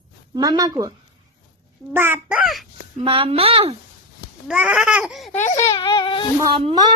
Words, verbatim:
মাম্মা কো বাবা মামা মাম্মা